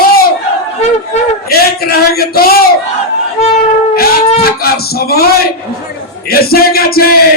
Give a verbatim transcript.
এক रहेंगे तो এক থাকার সময় এসে গেছে।